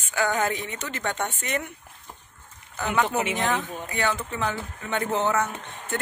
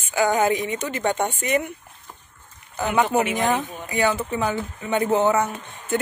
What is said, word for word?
uh, hari ini tuh dibatasin uh, makmumnya ya untuk lima ribu orang. Jadi